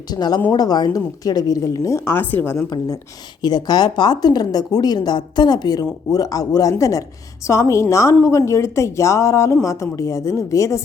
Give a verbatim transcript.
பெற்று நலமோடு வாழ்ந்து முக்தியடைவீர்கள்னு ஆசீர்வாதம் பண்ணினார். இதை க பார்த்துட்டு இருந்த கூடியிருந்த அத்தனை பேரும் ஒரு ஒரு அந்தனர் சுவாமி நான்முகன் எழுத்தை யாராலும் மாற்ற முடியாதுன்னு வேத